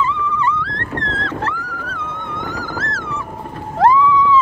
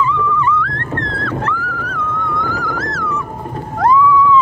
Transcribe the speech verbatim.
(no speech)